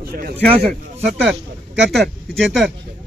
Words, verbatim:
छियासठ, सत्तर, इकहत्तर, पिछहत्तर,